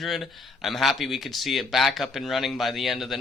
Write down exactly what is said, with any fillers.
I'm happy we could see it back up and running by the end of the